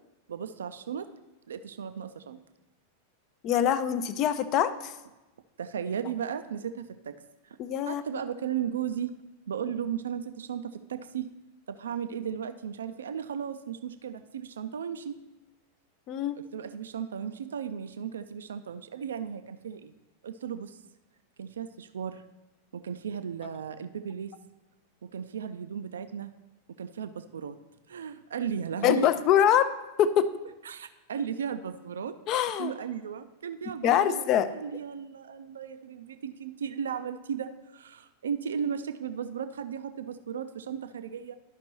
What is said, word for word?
ببص على الشنط لقيت الشنط ناقصه شنطه. يا لهوي نسيتيها في التاكس؟ تخيلي بقى نسيتها في التاكسي. يا قعدت بقى بكلم جوزي بقول له مش انا نسيت الشنطه في التاكسي، طب هعمل ايه دلوقتي مش عارف ايه. قال لي خلاص مش مشكله سيب الشنطه وامشي. مم. قلت له اسيب الشنطه وامشي؟ طيب ماشي ممكن اسيب الشنطه وامشي. قال لي يعني هي كان فيها ايه؟ قلت له بص كان فيها السشوار وكان فيها ال- البيبي ليس وكان فيها الهدوم بتاعتنا وكان فيها الباسبورات. قال لي يا لهوي، الباسبورات قال لي فيها الباسبورات؟ قلت له ايوه كان فيها الباسبورات. كارثة. قال لي الله الله يخرب بيتك، انت ايه اللي عملتيه ده؟ انت ايه اللي مشاكي بالباسبورات؟ حد يحط باسبورات في شنطه خارجيه؟